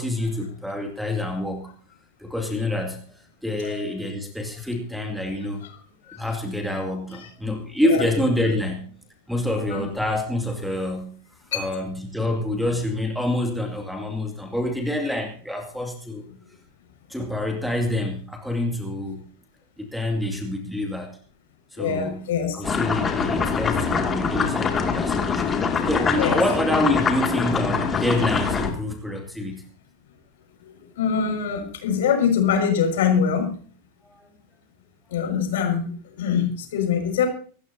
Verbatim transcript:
forces you to prioritize and work because you know that there there's a specific time that you know you have to get that work done. You know, if there's no deadline, most of your tasks, most of your um the job will just remain almost done. Okay, I'm almost done. But with the deadline, you are forced to to prioritize them according to the time they should be delivered. Yeah, So I would yes. say it, it helps to reduce um, procrastination. So, in what other ways do you think um, deadlines improve productivity? Mm, it's help you to manage your time well. You understand? Excuse me. It's help